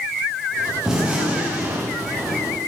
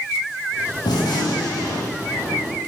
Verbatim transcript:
(no speech)